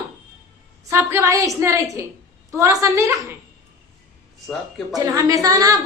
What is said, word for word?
सबके भाई ऐसने रहे थे, तोरा सन नहीं रहे। सबके हमेशा ना